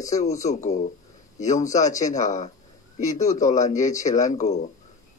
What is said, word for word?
事务所个用啥钱哈，一度都拦截切兰个，